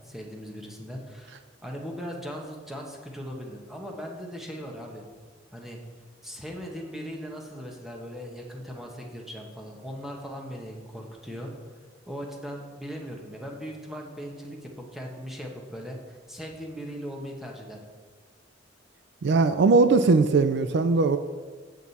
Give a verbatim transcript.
sevdiğimiz birisinden. Hani bu biraz can, can sıkıcı olabilir. Ama bende de şey var abi. Hani sevmediğim biriyle nasıl mesela böyle yakın temasa gireceğim falan. Onlar falan beni korkutuyor. O açıdan bilemiyorum ya. Ben büyük ihtimal bencillik yapıp kendimi şey yapıp böyle sevdiğim biriyle olmayı tercih ederim. Ya ama o da seni sevmiyor. Sen de o